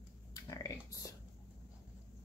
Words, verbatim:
All right.